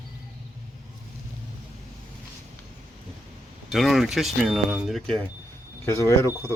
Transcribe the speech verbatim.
전원을 켜시면은 이렇게 계속 에어컨 코드